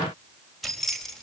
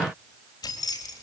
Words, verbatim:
(no speech)